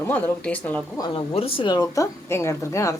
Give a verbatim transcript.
அந்த அளவுக்கு டேஸ்ட் நல்லாயிருக்கும். அதில் ஒரு சில அளவுக்கு தான் தேங்காய் எடுத்துருக்கேன். அரை